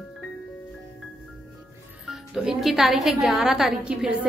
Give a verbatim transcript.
तो इनकी तारीख है ग्यारह तारीख की फिर से